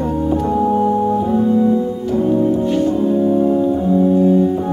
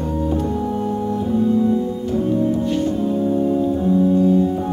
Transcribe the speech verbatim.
(no speech)